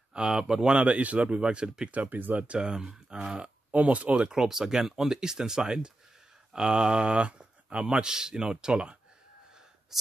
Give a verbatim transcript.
Uh, but one other issue that we've actually picked up is that um, uh, almost all the crops, again, on the eastern side, uh, are much, you know, taller.